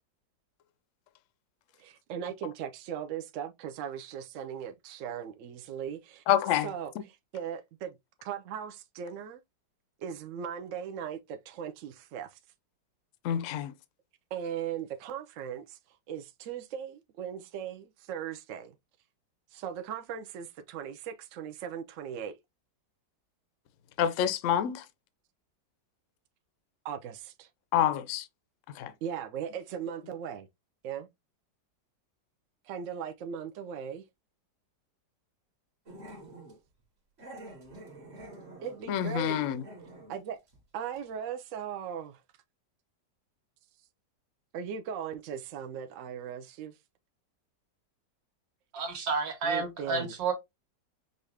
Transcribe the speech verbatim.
And I can text you all this stuff because I was just sending it to Sharon easily. Okay. So the the clubhouse dinner is Monday night, the twenty-fifth. Okay. And the conference is Tuesday, Wednesday, Thursday. So the conference is the twenty-sixth, twenty-seventh, twenty-eighth. Of this month? August. August. Okay. Yeah, we, it's a month away. Yeah. Kind of like a month away. It'd be mm-hmm. great. I bet. Iris, oh. Are you going to Summit, Iris? You've. I'm sorry. I am. I'm for.